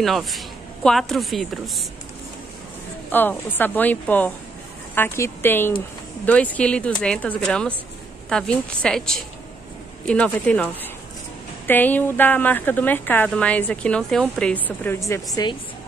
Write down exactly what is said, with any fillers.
nove. Quatro vidros. Ó, o sabão em pó. Aqui tem dois quilos e duzentas gramas. Tá vinte e sete reais e noventa e nove centavos. Tem o da marca do mercado, mas aqui não tem um preço pra eu dizer pra vocês.